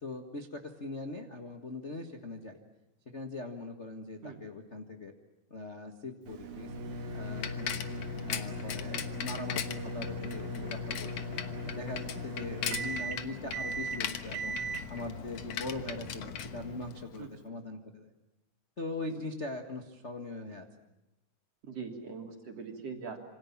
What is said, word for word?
তো বেশ কয়েকটা সিনিয়র নিয়ে এবং বন্ধুদের নিয়ে সেখানে যাই। সেখানে যেয়ে আমি মনে করেন যে হুম। তাকে ওইখান থেকে আ সেভ করি। ঠিক আছে? আ আ পরে মারামারি হতাহত থেকে রক্ষা করি। দেখা যাচ্ছে যে ওই জিন আমার জিনিসটা আরো বেশি বেড়ে যায় এবং আমার যে বড় ভাইরা ছিল সেটা মীমাংসা করে হুম। দেয়, সমাধান করে দেয়। তো ওই জিনিসটা এখনো স্মরণীয় হয়ে আছে। জি, জি, আমি বুঝতে পেরেছি যে